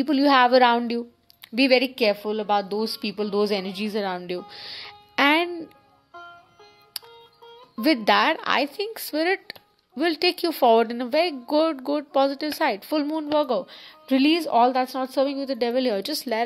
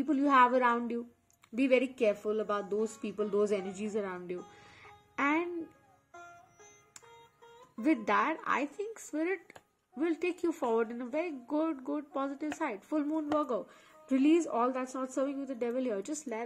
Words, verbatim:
people you have around you. Be very careful about those people, those energies around you. And with that, I think Spirit will take you forward in a very good, good, positive side. Full moon Virgo. Release all that's not serving you, the devil here. Just let